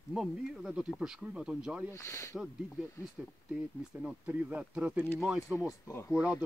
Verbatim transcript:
më mirë dhe do t'i përshkryjmë ato ngjarje të ditëve njëzet e tetë, njëzet e nëntë, tridhjetë, tridhjetë e një maj, sidomos, kur